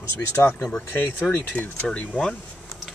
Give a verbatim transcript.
This will be stock number K thirty-two thirty-one.